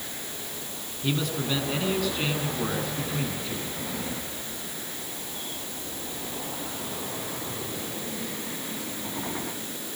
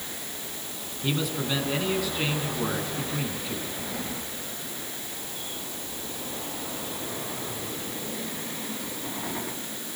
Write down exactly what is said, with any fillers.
He must prevent any exchange of words between the two.